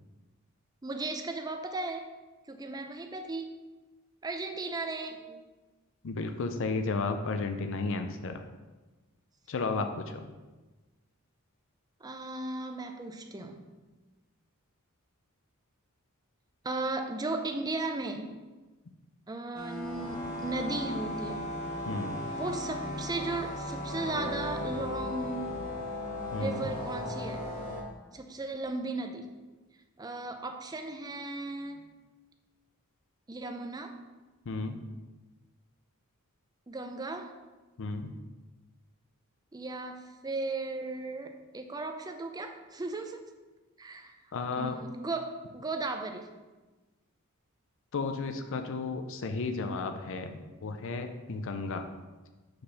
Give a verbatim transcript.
मुझे इसका जवाब पता है क्योंकि मैं वहीं पे थी। अर्जेंटीना ने। बिल्कुल सही जवाब, अर्जेंटीना ही आंसर है। चलो अब आप पूछो। आ, मैं पूछती हूँ। जो इंडिया में आ, नदी होती है वो सबसे जो सबसे ज्यादा लॉन्ग रिवर कौन सी है, सबसे लंबी नदी? ऑप्शन है यमुना, गंगा, या फिर एक और ऑप्शन दो क्या? गो गोदावरी। तो जो इसका जो सही जवाब है वो है गंगा।